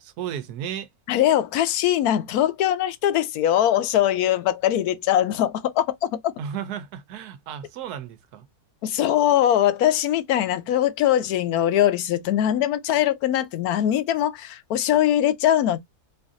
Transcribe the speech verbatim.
そうですね。あれおかしいな。東京の人ですよ。お醤油ばっかり入れちゃうの。あ、そうなんですか。そう、私みたいな東京人がお料理すると何でも茶色くなって何にでもお醤油入れちゃうの。